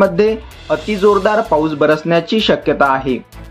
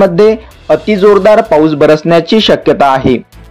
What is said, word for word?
मध्ये अति जोरदार पाऊस बरसण्याची शक्यता आहे।